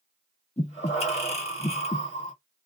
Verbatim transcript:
(no speech)